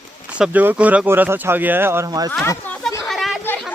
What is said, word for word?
सब जगह कोहरा कोहरा सा छा गया है और हमारे साथ